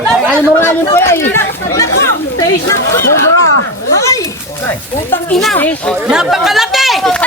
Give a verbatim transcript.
Alim-alim po yan. Nako! Nako! Hoy! Utang ina! Napakalaki!